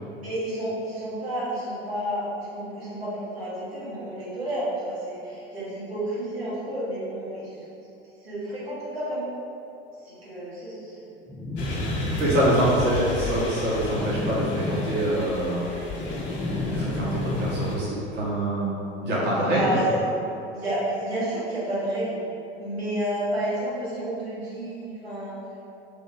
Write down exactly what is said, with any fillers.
Mais ils sont ils sont pas ils sont pas ils sont ils sont pas contradictés, on on les tolère en soi, c'est il y a de l'hypocrisie entre eux, mais on ils se ils se fréquentent quand même. C'est que c'est c'est C'est ça, enfin, ça ça ça les empêche pas de fréquenter, heu, certains types de personnes aussi. Enfin, il y a pas de règle. bah, il y a bien sûr qu'il y a pas de règle, mais heu, par exemple, si on te dit enfin